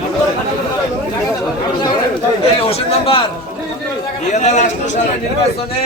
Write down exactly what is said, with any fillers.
এই হোসেন নাম্বার দুই হাজার আঠারো সালের নির্বাচনে